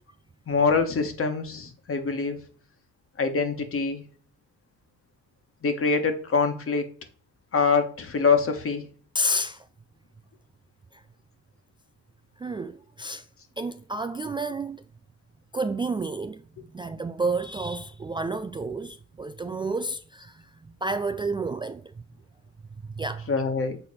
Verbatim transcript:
Moral systems, I believe, identity, they created conflict, art, philosophy. An argument could be made that the birth of one of those was the most pivotal moment. Yeah. Right.